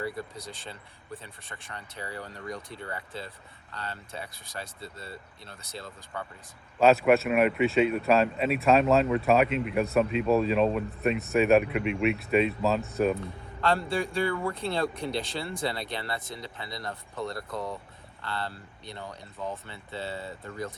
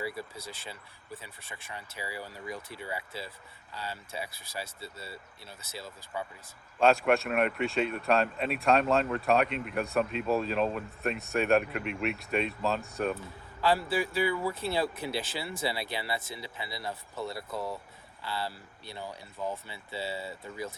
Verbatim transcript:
very good position with Infrastructure Ontario and the Realty Directive um, to exercise the, the you know the sale of those properties. Last question, and I appreciate the time. Any timeline we're talking, because some people, you know, when things say that it could be weeks, days, months. Um, um, they're they're working out conditions, and again, that's independent of political, um, you know, involvement. The the Realty